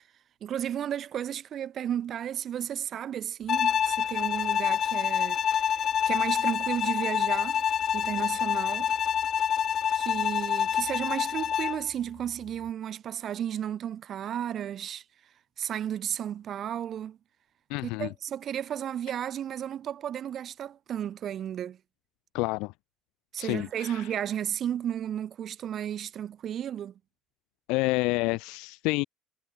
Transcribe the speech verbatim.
Inclusive, uma das coisas que eu ia perguntar é se você sabe, assim, se tem algum lugar que é, que é mais tranquilo de viajar, internacional, que, que seja mais tranquilo, assim, de conseguir umas passagens não tão caras, saindo de São Paulo. Porque é Uhum, isso, eu queria fazer uma viagem, mas eu não tô podendo gastar tanto ainda. claro, Você já sim. fez uma viagem assim, num, num custo mais tranquilo? É, sim.